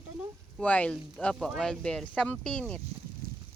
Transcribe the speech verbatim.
Wild. Opo, wild berry. Sampinit.